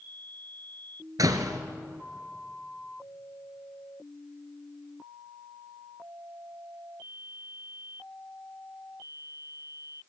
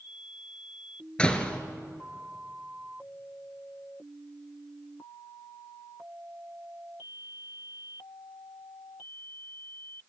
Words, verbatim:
(no speech)